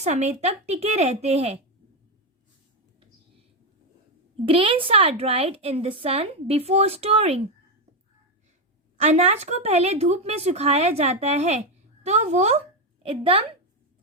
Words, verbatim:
समय तक टिके रहते हैं। Grains are dried in the sun before storing. अनाज को पहले धूप में सुखाया जाता है तो वो एकदम